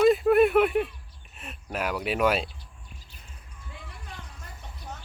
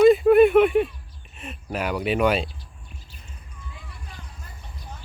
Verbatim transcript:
หน้าบักได้น้อย